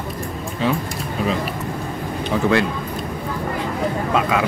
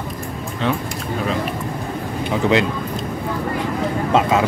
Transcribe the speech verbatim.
Ya, oke. Mau cobain Pak Karno.